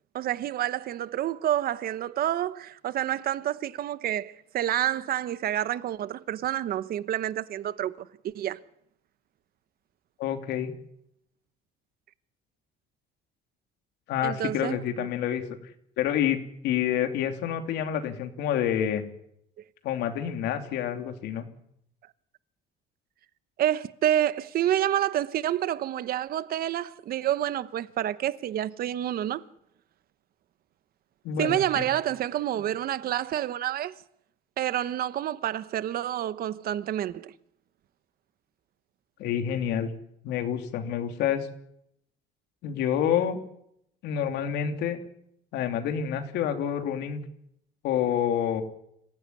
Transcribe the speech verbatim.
O sea, es igual haciendo trucos, haciendo todo. O sea, no es tanto así como que se lanzan y se agarran con otras personas, no, simplemente haciendo trucos y ya. Ok. Ah, sí, creo Entonces, que sí, también lo he visto. Pero, ¿y, y, y eso no te llama la atención como de, como más de gimnasia, algo así, ¿no? este, sí me llama la atención, pero como ya hago telas, digo, bueno, pues ¿para qué si ya estoy en uno, no? Sí me Bueno, llamaría la sí. atención como ver una clase alguna vez, pero no como para hacerlo constantemente. Y genial, me gusta, me gusta eso. Yo normalmente, además de gimnasio, hago running o